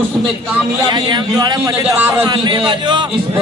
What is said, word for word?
उसमें कामयाबी नजर आ रही है।